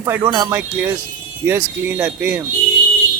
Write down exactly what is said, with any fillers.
If I don't have my ears, ears cleaned, I pay him.